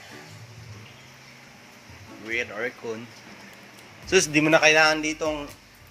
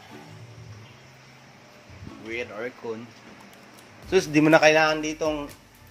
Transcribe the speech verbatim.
Weird aircon. Sus, di mo na kailangan ditong